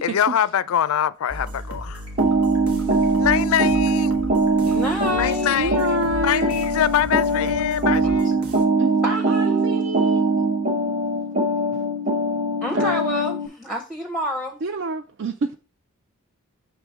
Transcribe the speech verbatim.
If y'all hop back on, I'll probably hop back on. Night night. Night night. Bye, Misha. Bye, best friend. Bye, Jesus. Bye, Auntie. Okay, well, I'll see you tomorrow. See you tomorrow.